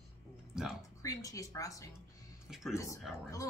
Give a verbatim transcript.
No. Cream cheese frosting. That's pretty overpowering.